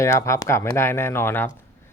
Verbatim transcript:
ระยะพับกลับไม่ได้แน่นอนครับ